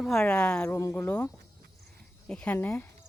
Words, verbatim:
ভাড়া রুমগুলো এখানে।